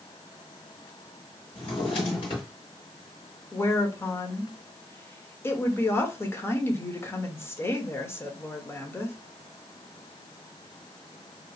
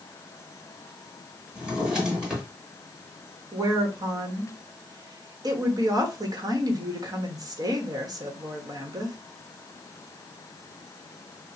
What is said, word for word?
Whereupon, "It would be awfully kind of you to come and stay there," said Lord Lambeth.